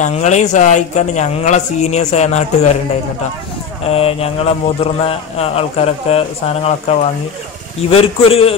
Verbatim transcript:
ഞങ്ങളെയും സഹായിക്കാൻ ഞങ്ങളെ സീനിയേഴ്സായ നാട്ടുകാരുണ്ടായിരുന്നു കേട്ടോ. ഞങ്ങളെ മുതിർന്ന ആൾക്കാരൊക്കെ സാധനങ്ങളൊക്കെ വാങ്ങി ഇവർക്കൊരു